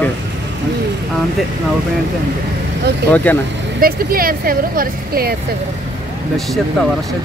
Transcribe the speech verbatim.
అంతే నా ఒపీనియన్ అంతే. ఓకేనా? బెస్ట్ ప్లేయర్స్ ఎవరు, వరస్ట్ ప్లేయర్స్ ఎవరు? బెస్ట్ చెప్తా, వరస్ట్